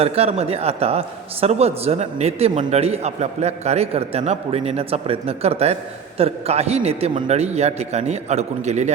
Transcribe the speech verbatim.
सरकारमध्ये आता सर्वजण नेते मंडळी आपल्या आपल्या कार्यकर्त्यांना पुढे नेण्याचा प्रयत्न करत आहेत, तर काही नेते मंडळी या ठिकाणी अडकून गेलेले